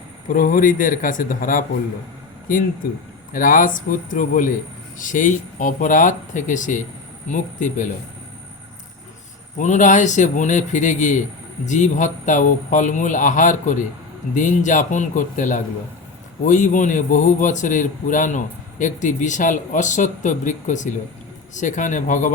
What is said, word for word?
প্রহরীদের কাছে ধরা পড়ল, কিন্তু রাজপুত্র বলে সেই অপরাধ থেকে সে মুক্তি পেল। পুনরায় সে বনে ফিরে গিয়ে জীব হত্যা ও ফলমূল আহার করে দিন যাপন করতে লাগল। ওই বনে বহু বছরের পুরানো একটি বিশাল অশ্বত্থ বৃক্ষ ছিল। সেখানে ভগবান